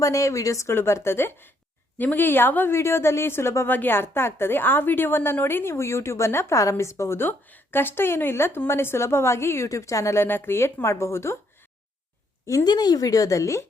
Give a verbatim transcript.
ತುಂಬಾನೇ ವಿಡಿಯೋಸ್ಗಳು ಬರ್ತದೆ. ನಿಮಗೆ ಯಾವ ವಿಡಿಯೋದಲ್ಲಿ ಸುಲಭವಾಗಿ ಅರ್ಥ ಆಗ್ತದೆ ಆ ವಿಡಿಯೋವನ್ನು ನೋಡಿ ನೀವು ಯೂಟ್ಯೂಬ್ ಅನ್ನು ಪ್ರಾರಂಭಿಸಬಹುದು. ಕಷ್ಟ ಏನೂ ಇಲ್ಲ, ತುಂಬಾನೇ ಸುಲಭವಾಗಿ ಯೂಟ್ಯೂಬ್ ಚಾನೆಲ್ ಅನ್ನು ಕ್ರಿಯೇಟ್ ಮಾಡಬಹುದು. ಇಂದಿನ ಈ ವಿಡಿಯೋದಲ್ಲಿ